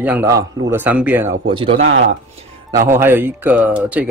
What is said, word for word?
一样的啊，录了三遍了，火气都大了。然后还有一个这个。